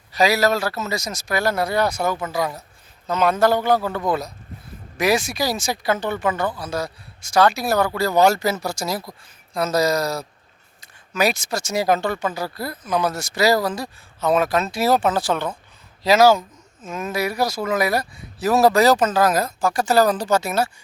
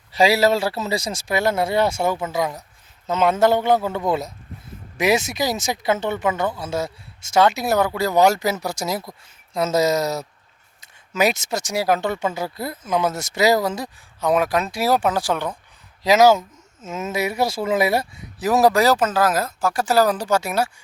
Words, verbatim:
High level recommendation ஸ்ப்ரேலாம் நிறையா செலவு பண்ணுறாங்க. நம்ம அந்த அளவுக்குலாம் கொண்டு போகல. பேசிக்காக இன்செக்ட் கண்ட்ரோல் பண்ணுறோம். அந்த ஸ்டார்டிங்கில் வரக்கூடிய வால் பெயின் பிரச்சனையும் அந்த மைட்ஸ் பிரச்சனையை கண்ட்ரோல் பண்ணுறதுக்கு நம்ம அந்த ஸ்ப்ரேவை வந்து அவங்கள கண்டினியூவாக பண்ண சொல்கிறோம். ஏன்னா இந்த இருக்கிற சூழ்நிலையில் இவங்க பயோ பண்ணுறாங்க, பக்கத்தில் வந்து பார்த்திங்கன்னா